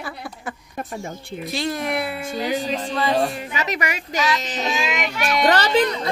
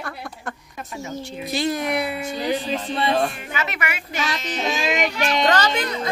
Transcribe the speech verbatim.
Cheers! Cheers! Cheers! Happy birthday! Happy birthday!